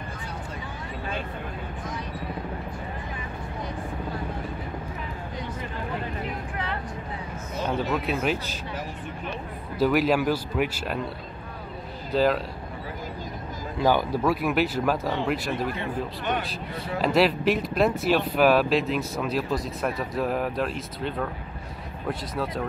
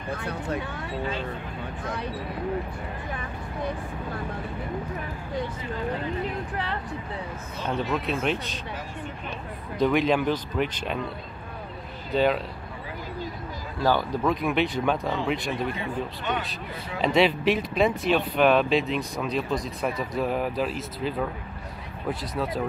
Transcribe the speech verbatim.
That sounds like poor contract. And the Brooklyn Bridge, the William Burroughs Bridge, and there now the Brooklyn Bridge, the Manhattan Bridge, and the William Burroughs Bridge. And they've built plenty of uh, buildings on the opposite side of the, the East River, which is not a